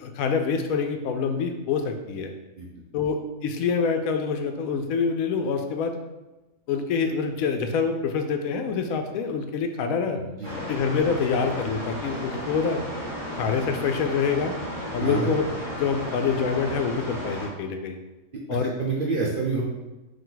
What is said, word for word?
खाना वेस्ट होने की प्रॉब्लम भी हो सकती है। तो इसलिए मैं क्या बोलते हैं कोशिश करता हूँ उनसे भी ले लूँ और उसके बाद उनके मतलब ज जैसा वो प्रेफ़रेंस देते हैं उस हिसाब से उनके लिए खाना ना जी, अपने घर में ना तैयार कर लूँ ताकि उनको ना खाने सैटिस्फैक्शन रहेगा, हम लोग हाँ, को जो हमारी एन्जॉयमेंट है वो भी कर पाएँगे कहीं न कहीं। जी। अच्छा, और कभी-कभी ऐसा भी हो